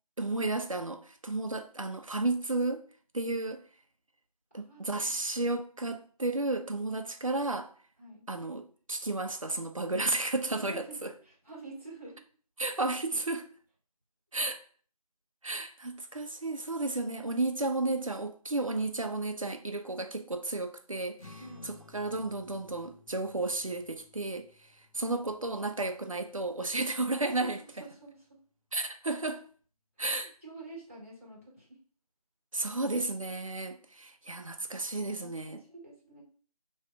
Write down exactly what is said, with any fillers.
思い出して、あの、ともだあの、ファミ通っていう、雑誌を買ってる友達から、はい。あの、聞きました。そのバグらせ方のやつ。ファミ通。ファミ通。懐かしい。そうですよね。お兄ちゃんお姉ちゃん、大きいお兄ちゃんお姉ちゃんいる子が結構強くて、そこからどんどんどんどん情報を仕入れてきて、その子と仲良くないと教えてもらえないみたいな。そうそうそう。貴重でしたね、その時。そうですね。いや、懐かしいですね。懐かしいですね。